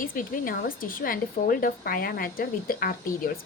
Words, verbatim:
is between nervous tissue and fold of pia mater with arterioles.